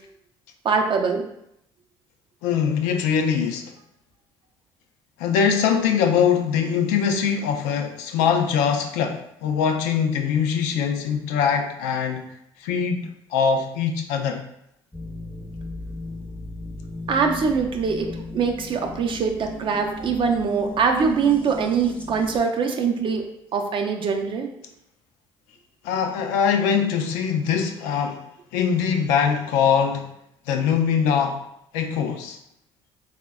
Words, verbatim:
palpable. Mm, it really is. And there is something about the intimacy of a small jazz club, watching the musicians interact and feed off each other. Absolutely, it makes you appreciate the craft even more. Have you been to any concert recently of any genre? Uh, I I went to see this um, indie band called the Lumina Echoes.